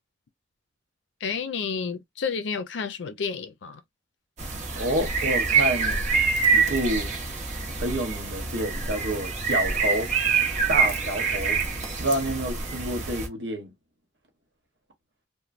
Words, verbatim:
哎，你这几天有看什么电影吗？哦，我有看一部很有名的电影，叫做《角头大小头》，不知道你有没有听过这一部电影？